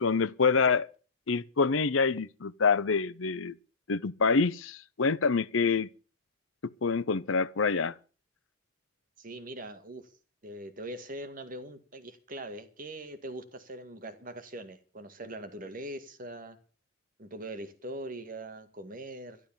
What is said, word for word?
donde pueda ir con ella y disfrutar de, de, de tu país. Cuéntame qué, qué puedo encontrar por allá. Sí, mira, uf, te, te voy a hacer una pregunta que es clave. ¿Qué te gusta hacer en vaca- vacaciones? ¿Conocer la naturaleza? ¿Un poco de la historia? ¿Comer?